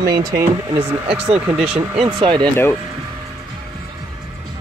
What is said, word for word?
Maintained and is in excellent condition inside and out.